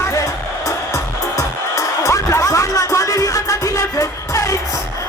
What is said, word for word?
One plus one, one, twenty, and thirty, eleven, eight.